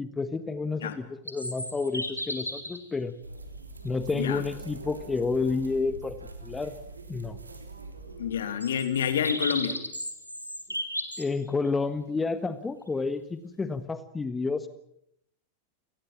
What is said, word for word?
Y pues sí, tengo unos equipos que son más favoritos que los otros, pero no tengo ya. un equipo que odie en particular, no. Ya, ni, ni allá en Colombia. En Colombia tampoco, hay equipos que son fastidiosos.